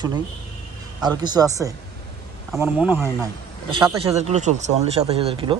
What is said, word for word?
শুনেই আরও কিছু আছে আমার মনে হয় নাই। এটা সাতাশ হাজার কিলো চলছে, অনলি সাতাশ হাজার কিলো।